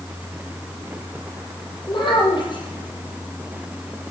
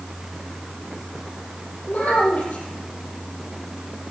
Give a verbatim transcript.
Mouse.